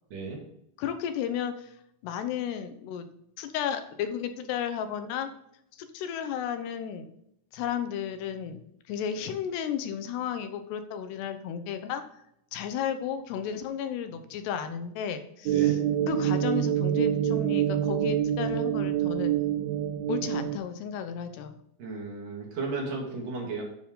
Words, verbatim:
네. 그렇게 되면 많은 뭐 투자 외국에 투자를 하거나 수출을 하는 사람들은 굉장히 힘든 지금 상황이고 그렇다고 우리나라 경제가 잘 살고 경제 성장률이 높지도 않은데 네. 그 과정에서 경제 부총리가 거기에 투자를 한 거를 저는 옳지 않다고 생각을 하죠. 음 그러면 전 궁금한 게요.